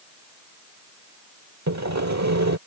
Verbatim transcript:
(no speech)